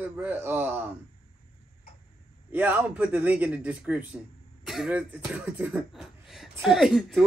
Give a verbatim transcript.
Um, yeah, I'm gonna put the link in the description. to, to, to, hey. To